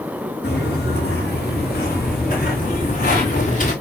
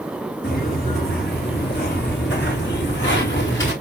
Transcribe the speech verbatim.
(no speech)